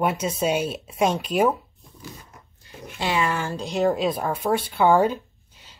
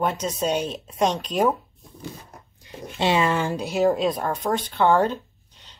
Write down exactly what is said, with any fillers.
want to say thank you. And here is our first card.